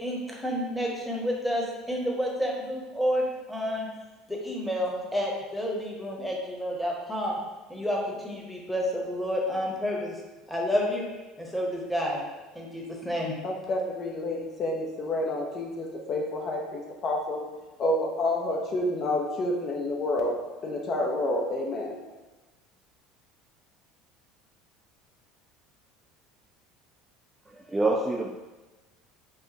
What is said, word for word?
in connection with us in the WhatsApp group or on the email at the lead room at gmail dot com. And you all continue to be blessed of the Lord on purpose. I love you, and so does God. In Jesus' name. I'm going to read Lady Sandy Serrano, Jesus, the faithful high priest apostle, over all her children, all the children in the world, in the entire world. Amen. You all see the